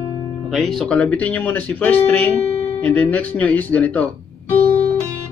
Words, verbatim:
Okay, so kalabitin nyo muna si first string, and then next nyo is ganito.